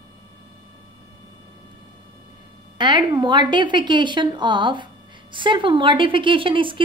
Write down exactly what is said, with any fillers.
and modification of, सिर्फ modification इसकी